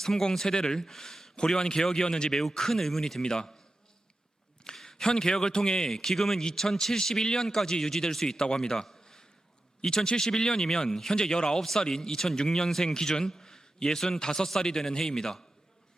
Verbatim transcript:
삼십 세대를 고려한 개혁이었는지 매우 큰 의문이 듭니다. 현 개혁을 통해 기금은 이천칠십일 년까지 유지될 수 있다고 합니다. 이천칠십일 년이면 현재 열아홉 살인 이천육 년생 기준 예순다섯 살이 되는 해입니다.